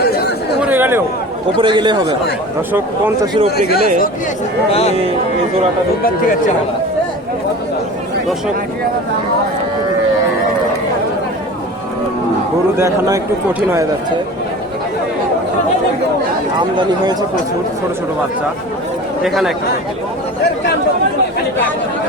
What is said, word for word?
উপরে গেলেও উপরে গেলে হবে দর্শক, পঞ্চাশের উপরে গেলে এই জোড়াটা ঠিক আছে না দর্শক। গরু দেখানো একটু কঠিন হয়ে যাচ্ছে, আমদানি হয়েছে প্রচুর ছোট ছোট বাচ্চা। এখানে একটা